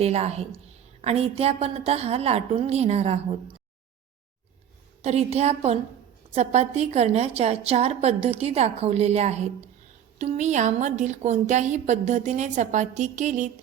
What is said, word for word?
आहे आणि इथे आपण आता हा लाटून घेणार आहोत। तर इथे आपण चपाती करण्याच्या चार पद्धती दाखवलेल्या आहेत। तुम्ही यामधील कोणत्याही पद्धतीने चपाती केलीत